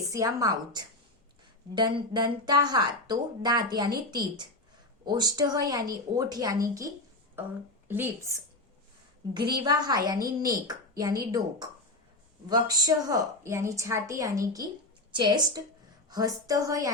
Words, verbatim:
Asia mouth, दंताः तो दांत यानी टीथ, ओष्ठः यानी ओठ यानी कि लिप्स, ग्रीवाः यानी नेक यानी डोक, वक्षः यानी छाती यानी कि चेस्ट, हस्तः